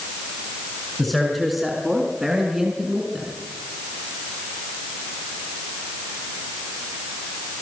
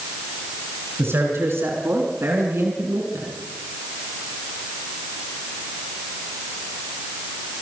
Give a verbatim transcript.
The servitors set forth, bearing the infant with them.